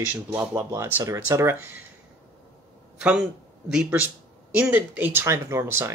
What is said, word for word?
blah, blah, blah, et cetera, et cetera. From the, in the, a time of normal science,